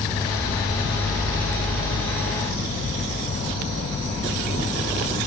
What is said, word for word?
(no speech)